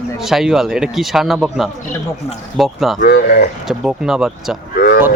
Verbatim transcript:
শাহিওয়াল। এটা কি ষাঁড় না বকনা? এটা বকনা। বকনা, আচ্ছা বকনা বাচ্চা।